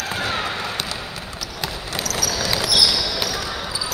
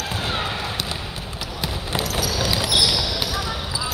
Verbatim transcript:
(no speech)